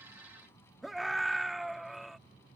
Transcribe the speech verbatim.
(no speech)